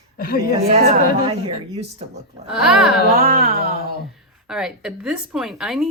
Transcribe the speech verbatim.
Yes, yeah. That's what my hair used to look like. Oh, wow. wow. All right, at this point, I need